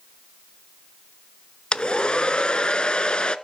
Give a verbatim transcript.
(no speech)